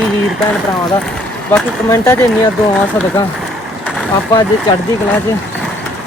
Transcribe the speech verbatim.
ਵੀਰ ਭੈਣ ਭਰਾਵਾਂ ਦਾ। ਬਾਕੀ ਕਮੈਂਟਾਂ 'ਚ ਇੰਨੀਆਂ ਦੁਆਵਾਂ ਸਦਕਾ ਆਪਾਂ ਅੱਜ ਚੜ੍ਹਦੀ ਕਲਾ 'ਚ